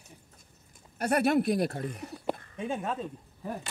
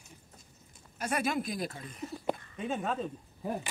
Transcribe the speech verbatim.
ऐसा जंग केंगे खड़ी है नहीं ना घाते होगी है